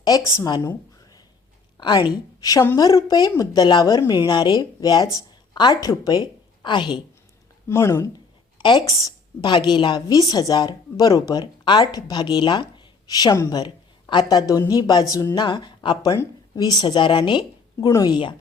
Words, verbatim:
X मानू आणि शंभर रुपये मुद्दलावर मिळणारे व्याज आठ रुपये आहे. म्हणून एक्स भागेला वीस हजार बरोबर आठ भागेला शंभर. आता दोन्ही बाजूंना आपण वीस हजाराने गुणूया.